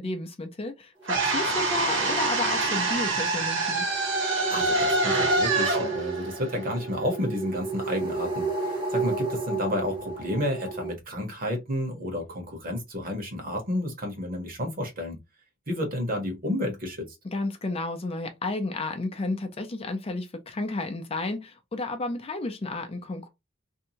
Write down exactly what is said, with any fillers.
Lebensmittel für Tierfutter oder aber auch für Biotechnologie? Also das wird ja wirklich also das hört ja gar nicht mehr auf mit diesen ganzen Eigenarten. Sag mal, gibt es denn dabei auch Probleme, etwa mit Krankheiten oder Konkurrenz zu heimischen Arten? Das kann ich mir nämlich schon vorstellen. Wie wird denn da die Umwelt geschützt? Ganz genau, so neue Algenarten können tatsächlich anfällig für Krankheiten sein oder aber mit heimischen Arten konkurrieren.